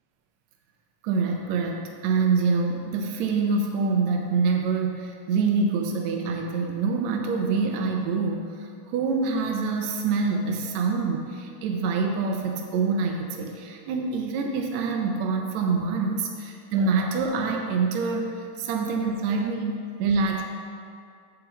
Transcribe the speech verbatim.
Correct, correct. And you know, the feeling of home that never really goes away, I think. No matter where I go, home has a smell, a sound, a vibe of its own, I could say. And even if I am gone for months, the matter I enter, something inside me relaxes.